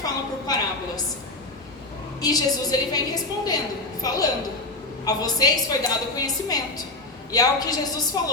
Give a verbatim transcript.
Falam por parábolas. E Jesus ele vem respondendo, falando: a vocês foi dado conhecimento. E é o que Jesus falou.